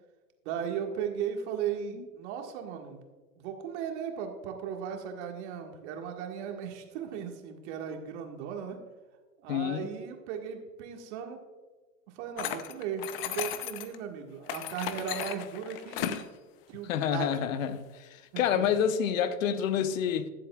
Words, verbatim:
Daí eu peguei e falei, nossa, mano, vou comer, né? Pra, pra provar essa galinha. Era uma galinha meio estranha, assim, porque era grandona, né? Sim. Aí eu peguei pensando, eu falei, não, vou comer. Eu comi, meu amigo. A carne era mais dura que, que o prato. Cara, mas assim, já que tu entrou nesse,